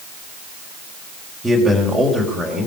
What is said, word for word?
He had been an older crane